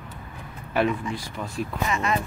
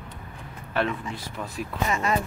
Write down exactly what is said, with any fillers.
Elle a voulu se passer quoi?